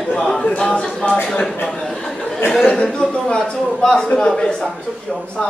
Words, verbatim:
八十八岁，可能很多东啊，做八十了没上出去红沙。